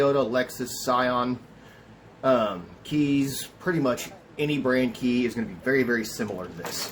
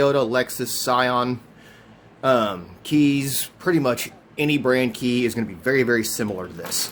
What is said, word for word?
Toyota, Lexus, Scion, um, keys, pretty much any brand key is going to be very, very similar to this.